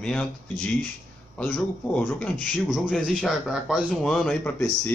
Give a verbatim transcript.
diz, mas o jogo, pô, o jogo é antigo, o jogo já existe há, há quase um ano aí para P C.